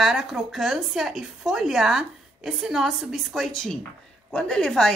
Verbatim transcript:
para a crocância e folhear esse nosso biscoitinho. Quando ele vai